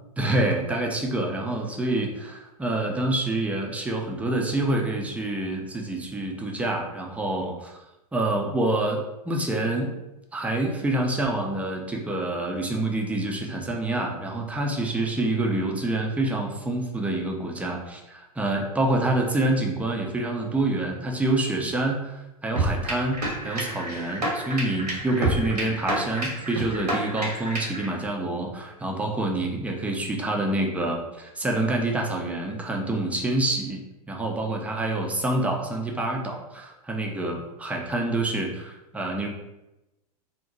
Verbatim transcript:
对，大概七个。然后所以，呃，当时也是有很多的机会可以去自己去度假。然后，呃，我目前还非常向往的这个旅行目的地就是坦桑尼亚。然后它其实是一个旅游资源非常丰富的一个国家，呃，包括它的自然景观也非常的多元。它既有雪山，还有海滩，还有草原，所以你又可以去那边爬山，非洲的第一高峰乞力马扎罗。然后包括你也可以去它的那个塞伦盖蒂大草原看动物迁徙，然后包括它还有桑岛、桑基巴尔岛，它那个海滩都是呃那